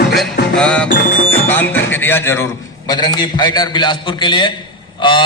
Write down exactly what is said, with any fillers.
तुरंत काम करके दिया जरूर। बजरंगी फाइटर बिलासपुर के लिए